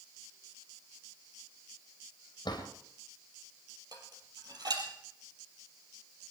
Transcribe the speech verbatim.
(no speech)